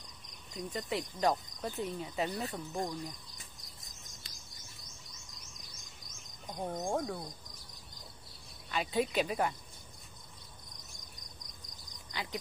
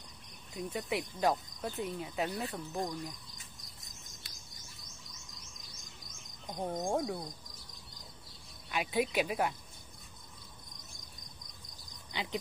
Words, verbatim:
ถึงจะติดดอกก็จริงเนี่ยแต่มันไม่สมบูรณ์เนี่ยโอ้โหดูอัดคลิปเก็บไว้ก่อนอัด